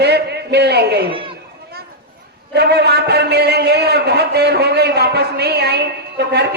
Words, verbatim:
मिल लेंगे। जब वो वहां पर मिल लेंगे और बहुत देर हो गई वापस नहीं आई तो घर